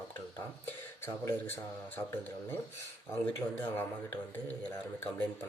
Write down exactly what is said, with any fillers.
சாப்பிட்டு தான் சாப்பாடு இருக்கு சா சாப்பிட்டு வந்துடும்னே அவங்க வீட்டில் வந்து அவங்க அம்மா கிட்ட வந்து எல்லாருமே கம்ப்ளைண்ட்